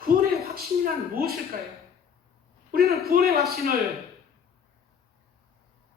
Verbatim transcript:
구원의 확신이란 무엇일까요? 우리는 구원의 확신을